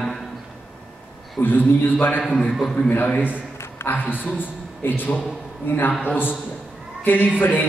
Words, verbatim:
Hoy los niños van a comer por primera vez a Jesús hecho una hostia. ¿Qué diferencia?